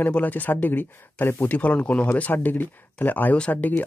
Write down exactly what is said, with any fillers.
এখানে বলা আছে ষাট ডিগ্রি, তাহলে প্রতিফলন কোণ হবে ষাট ডিগ্রি, তাহলে আয়ও ষাট ডিগ্রি